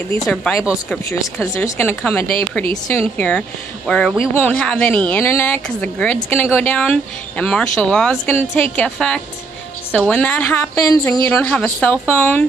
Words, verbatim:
These are Bible scriptures because there's going to come a day pretty soon here where we won't have any internet because the grid's going to go down and martial law is going to take effect. So when that happens and you don't have a cell phone,